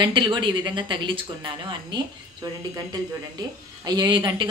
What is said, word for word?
గంటలు కూడా ఈ విధంగా తగిలించుకున్నాను అన్ని. చూడండి గంటలు చూడండి, అయ్యే గంట